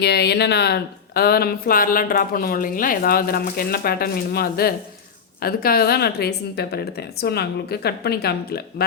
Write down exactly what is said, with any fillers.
இங்கே என்னென்ன அதாவது நம்ம ஃப்ளார்லாம் ட்ரா பண்ணுவோம் இல்லைங்களா, ஏதாவது நமக்கு என்ன பேட்டர்ன் வேணுமோ அது அதுக்காக தான் நான் ட்ரேசிங் பேப்பர் எடுத்தேன். ஸோ நான் உங்களுக்கு கட் பண்ணி காமிக்கல.